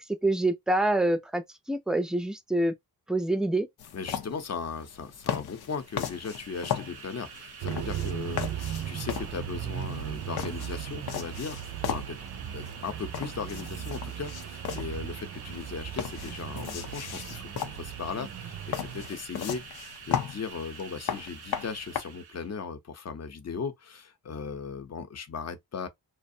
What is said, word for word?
c'est que j'ai pas, heu, pratiqué quoi. J'ai juste, heu, posé l'idée. Mais justement, c'est un c'est un c'est un bon point que déjà tu aies acheté des planeurs. Ça veut dire que tu sais que tu as besoin, heu, d'organisation, on va dire, enfin peut-être peut-être un peu plus d'organisation en tout cas et heu, le fait que tu les aies achetés, c'est déjà un bon point. Je pense qu'il faut que tu passes par là et c'est peut-être essayer de te dire, heu: «Bon, bah, si j'ai dix tâches sur mon planeur, heu, pour faire ma vidéo, heu, bon, je m'arrête pas